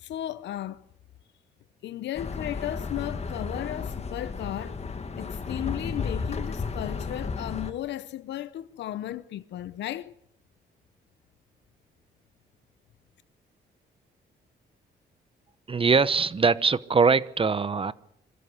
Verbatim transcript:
So, um, Indian creators now cover a supercar extremely making this culture uh, more accessible to common people, right? Yes, that's correct. Uh,